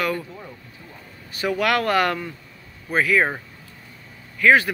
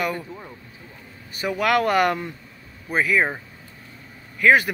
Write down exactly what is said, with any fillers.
So, so while um, we're here, here's the